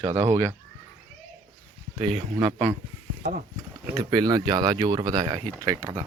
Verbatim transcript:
ਜ਼ਿਆਦਾ ਹੋ ਗਿਆ ਤੇ ਹੁਣ ਆਪਾਂ ਇੱਥੇ ਪਹਿਲਾਂ ਜ਼ਿਆਦਾ ਜ਼ੋਰ ਵਧਾਇਆ ਸੀ ਟਰੈਕਟਰ ਦਾ,